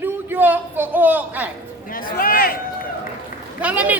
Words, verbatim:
New York for All Act. That's right. Now let me